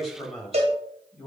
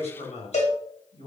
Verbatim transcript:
For a moment.